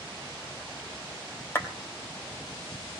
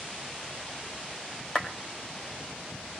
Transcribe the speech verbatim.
(no speech)